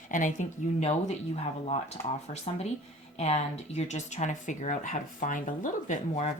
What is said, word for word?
And I think you know that you have a lot to offer somebody, and you're just trying to figure out how to find a little bit more of